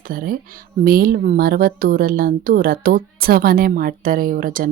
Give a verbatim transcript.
ಮೇಲ್ ಮರವತ್ತೂರಲ್ಲಂತೂ ರಥೋತ್ಸವನೇ ಮಾಡ್ತಾರೆ ಇವರ ಜನ